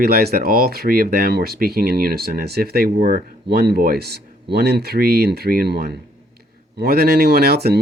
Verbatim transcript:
realized that all three of them were speaking in unison, as if they were one voice, one in three and three in one. More than anyone else, and